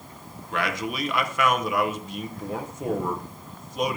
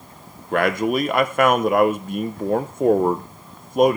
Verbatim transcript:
Gradually, I found that I was being borne forward, floating